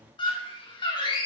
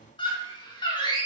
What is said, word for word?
(no speech)